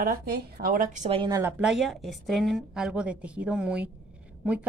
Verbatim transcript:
Para que ahora que se vayan a la playa estrenen algo de tejido muy, muy